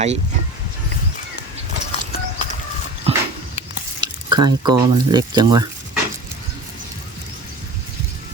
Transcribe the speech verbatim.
ค่ายกอมันเล็กจังวะ